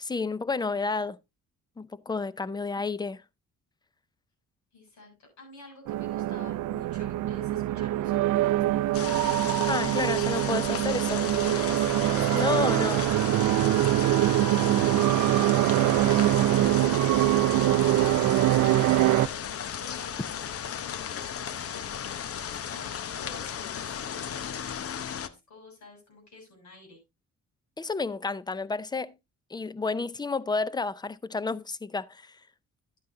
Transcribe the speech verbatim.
Sí, un poco de novedad, un poco de cambio de aire. Exacto. A mí algo que me gusta mucho es escuchar música en el exterior. Ah, claro, ya no puedes hacer eso. No, no. Puedes como escuchar otras cosas, como que es un aire. Eso me encanta, me parece y buenísimo poder trabajar escuchando música.